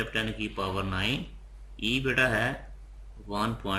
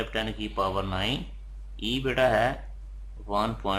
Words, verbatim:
की power nine ई बेटा है वन पॉइंट